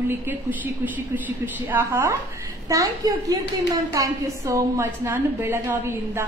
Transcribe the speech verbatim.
ಖುಷಿ ಖುಷಿ ಖುಷಿ ಖುಷಿ ಆಹಾ thank you Keerthi ma'am, thank you so much. ನಾನು ಬೆಳಗಾವಿಯಿಂದ